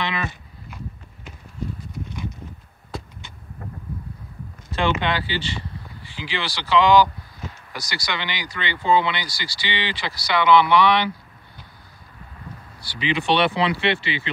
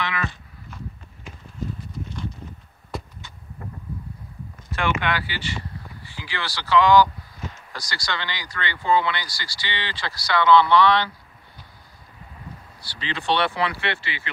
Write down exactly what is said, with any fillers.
liner, tow package. You can give us a call at six seven eight, three eight four, one eight six two. Check us out online. It's a beautiful F one fifty if you